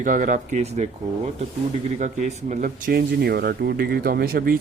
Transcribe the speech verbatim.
का अगर आप केस देखो तो टू डिग्री का केस मतलब चेंज ही नहीं हो रहा, टू डिग्री तो हमेशा बीच